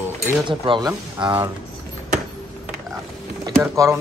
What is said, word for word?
এই হচ্ছে প্রবলেম। আর এটার করণ